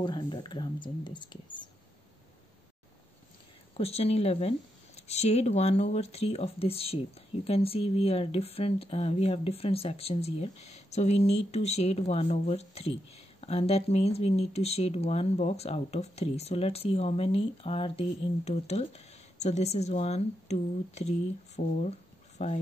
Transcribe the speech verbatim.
four hundred grams in this case. Question eleven. Shade one over three of this shape. You can see we are different, uh, we have different sections here. So we need to shade one over three. And that means we need to shade one box out of three. So let's see how many are they in total. So this is one, two, three, four, five,